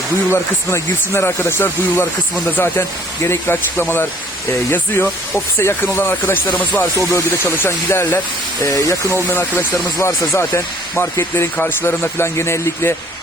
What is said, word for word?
duyurular kısmına girsinler arkadaşlar. Duyurular kısmında zaten gerekli açıklamalar e, yazıyor. Ofise yakın olan arkadaşlarımız varsa o bölgede çalışan giderler. E, yakın olmayan arkadaşlarımız varsa zaten marketlerin karşılarında falan genellikle